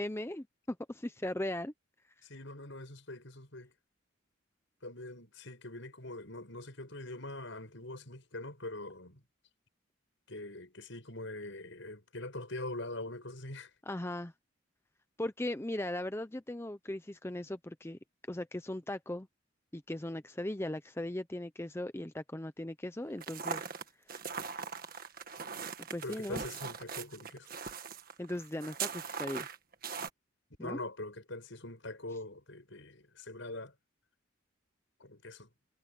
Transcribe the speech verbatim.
meme o si sea real. Sí, no, no, no, eso es fake, eso es fake. También, sí, que viene como de, no, no sé qué otro idioma antiguo así mexicano, pero que, que sí, como de, que era tortilla doblada o una cosa así. Ajá. Porque, mira, la verdad yo tengo crisis con eso porque, o sea, que es un taco y que es una quesadilla. La quesadilla tiene queso y el taco no tiene queso, entonces, pues Pero sí, qué tal ¿no? si es un taco con queso. Entonces ya no está pues quesadilla, No, ¿no? no, pero qué tal si es un taco de, de cebrada con queso.